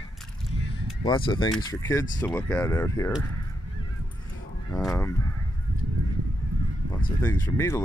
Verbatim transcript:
Lots of things for kids to look at out here. Um, lots of things for me to look